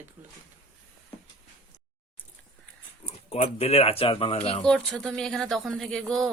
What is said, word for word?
কদবেলের আচার বানালাম। কি করছো তুমি এখানে তখন থেকে গো?